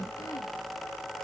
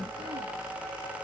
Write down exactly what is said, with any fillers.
(no speech)